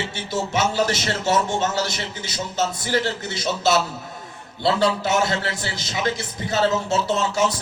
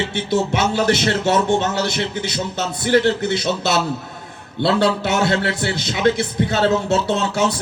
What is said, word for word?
ব্যক্তিত্ব, বাংলাদেশের গর্ব, বাংলাদেশের কৃতি সন্তান, সিলেটের কৃতি সন্তান, লন্ডন টাওয়ার হ্যামলেটসের সাবেক স্পিকার এবং বর্তমান কাউন্সিলর